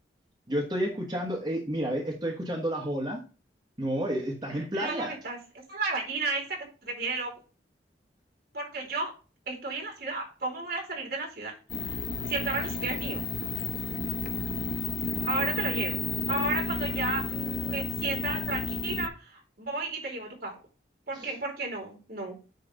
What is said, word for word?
Yo estoy escuchando, eh, mira, eh, estoy escuchando la jola. No, eh, estás en Pero porque playa. estás, esa es la gallina esa que te tiene loco. Porque yo estoy en la ciudad. ¿Cómo voy a salir de la ciudad? Si el carro ni siquiera es mío. Ahora te lo llevo. Ahora cuando ya me sienta tranquila, voy y te llevo tu carro. ¿Por qué? ¿Por qué no? No.